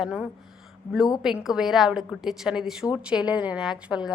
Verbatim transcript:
Blue pink వేరే ఆవిడ కుట్టించాను. ఇది షూట్ చేయలేదు నేను యాక్చువల్గా.